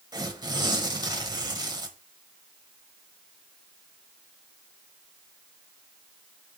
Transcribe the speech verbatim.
(no speech)